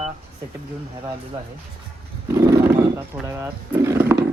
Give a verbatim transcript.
Setup घेऊन बाहेर आलेलो आहे. आता थोड्या वेळात